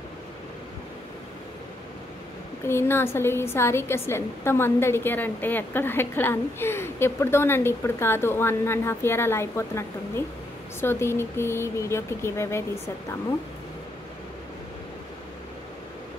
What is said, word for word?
నిన్న అసలు ఈ శారీకి అసలు ఎంతమంది అడిగారంటే ఎక్కడ ఎక్కడ అని, ఎప్పుడుతోనండి ఇప్పుడు కాదు, వన్ అండ్ హాఫ్ ఇయర్ అలా అయిపోతున్నట్టుంది. సో దీనికి వీడియోకి గివ్ అవే తీసేద్దాము.